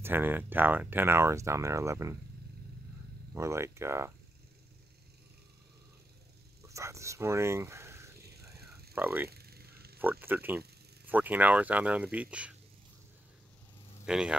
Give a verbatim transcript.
ten, ten hours down there, eleven, more like uh, five this morning, probably fourteen, thirteen, fourteen hours down there on the beach. Anyhow.